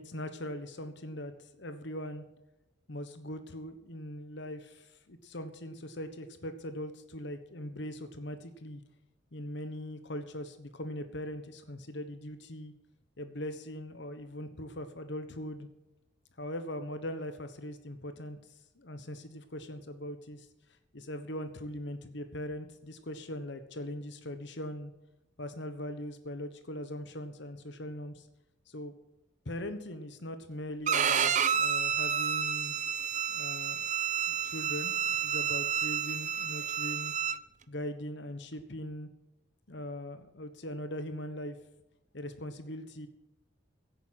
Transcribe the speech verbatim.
It's naturally something that everyone must go through in life. It's something society expects adults to like embrace automatically. In many cultures, becoming a parent is considered a duty, a blessing, or even proof of adulthood. However, modern life has raised important and sensitive questions about is is everyone truly meant to be a parent? This question like challenges tradition, personal values, biological assumptions, and social norms. So parenting is not merely about uh, having uh, children. It is about raising, nurturing, guiding, and shaping. Uh, I would say another human life, a responsibility